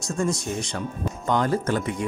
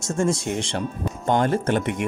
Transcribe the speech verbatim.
ച്ചതിന് ശേഷം പാല് തിളപ്പിക്കുക.